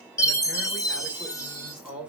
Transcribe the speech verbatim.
And apparently adequate means all